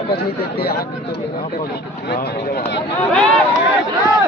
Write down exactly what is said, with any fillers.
Kasi